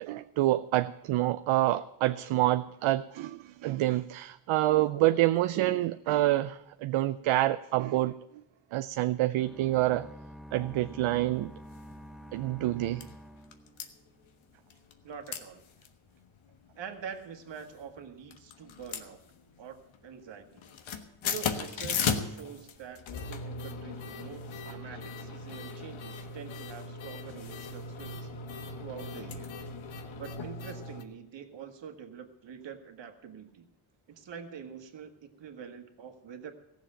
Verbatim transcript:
to admo- uh, outsmart uh, them. Uh, but emotion uh, don't care about a center heating or a, a deadline, do they? Not at all. And that mismatch often leads to burnout or anxiety. You know, research shows that people who control most dramatic seasonal changes tend to have stronger emotional swings throughout the year. But interestingly, they also develop greater adaptability. It's like the emotional equivalent of weather